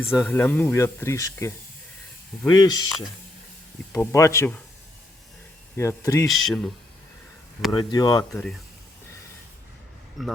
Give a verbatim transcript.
Заглянув я трішки вище і побачив я тріщину в радіаторі.